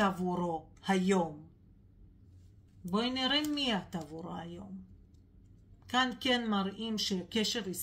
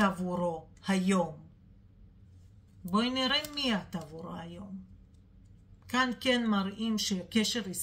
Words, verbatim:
עבורו היום. בואי נראה מי את עבורו היום. כאן כן מראים שקשר